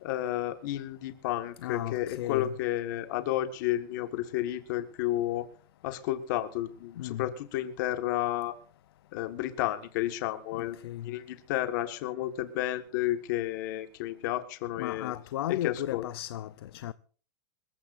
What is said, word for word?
eh, indie punk, Ah, che ok. è quello che ad oggi è il mio preferito e il più ascoltato, Mm, soprattutto in terra eh, britannica, diciamo. ok. In Inghilterra ci sono molte band che, che mi piacciono Ma e, e attuali che oppure ascolto. passate? Cioè,